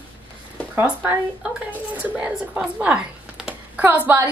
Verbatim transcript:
Crossbody? Okay, ain't too bad as a crossbody. Crossbody.